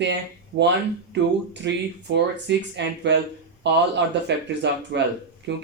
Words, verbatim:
हैं one two three four six and twelve, all are the factors of twelve, क्योंकि